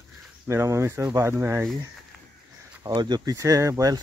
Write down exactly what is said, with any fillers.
मेरा mummy sir बाद में आएगी। और जो पीछे बॉयल